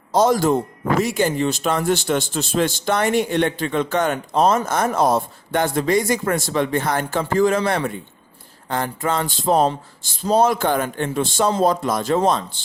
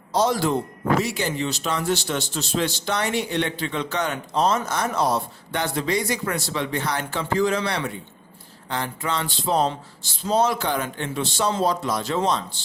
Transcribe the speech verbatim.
Although we can use transistors to switch tiny electrical current on and off, that's the basic principle behind computer memory, and transform small current into somewhat larger ones.